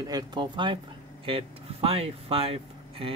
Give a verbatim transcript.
eight four five, eight five five